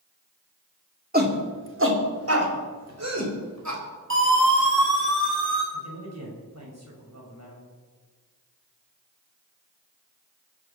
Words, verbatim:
Again and again, planes circled above the mountain.